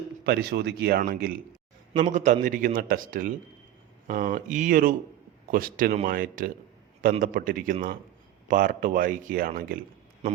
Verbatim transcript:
പരിശോധിക്കുകയാണെങ്കിൽ നമുക്ക് തന്നിരിക്കുന്ന ടെസ്റ്റിൽ ഈ ഒരു ക്വസ്റ്റ്യനുമായിട്ട് ബന്ധപ്പെട്ടിരിക്കുന്ന പാർട്ട് വായിക്കുകയാണെങ്കിൽ